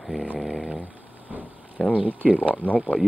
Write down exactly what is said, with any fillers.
へえ。ちなみに池はなんかい